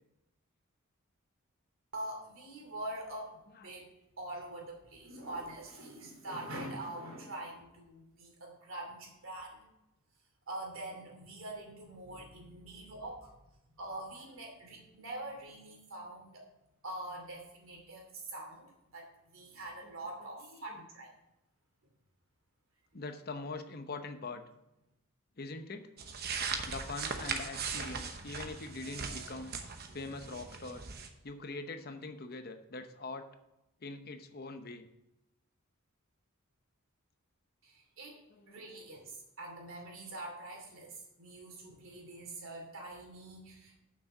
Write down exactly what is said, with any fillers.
Uh, we were a bit all over the place, honestly. Started out trying to be a grunge brand, uh, then we are into more indie rock. Uh, we ne- re- never really found a definitive sound, but we had a lot of fun trying. That's the most important part, isn't it? The fun and the experience. Even if you didn't become famous rock stars, you created something together. That's art in its own way. It really is, and the memories are priceless. We used to play this uh, tiny